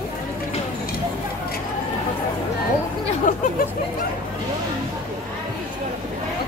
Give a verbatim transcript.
어, 그냥.